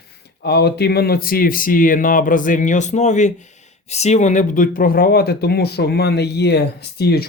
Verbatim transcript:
А от іменно ці всі на абразивній основі, всі вони будуть програвати, тому що в мене є стійочка